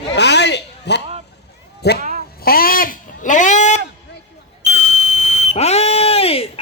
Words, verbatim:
ซ้ายพร้อมขวาพร้อมระวังไป